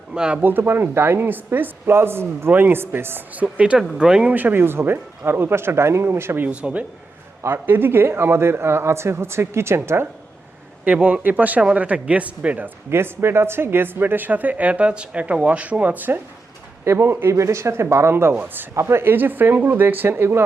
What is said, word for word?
বলতে পারেন dining space plus drawing space. So এটা ড্রয়িং রুম হিসাবে ইউজ হবে, আর ওই পাশটা ডাইনিং রুম হিসাবে ইউজ হবে। আর এদিকে আমাদের আছে হচ্ছে কিচেনটা, এবং এপাশে আমাদের একটা গেস্ট বেড আছে গেস্ট বেড আছে গেস্ট বেডের সাথে অ্যাটাচ একটা ওয়াশরুম আছে, এবং এই বেডের সাথে বারান্দাও আছে। আপনারা এই যে ফ্রেমগুলো দেখছেন এগুলো